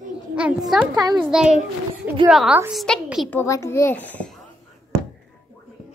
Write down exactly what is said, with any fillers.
And sometimes they draw stick people like this.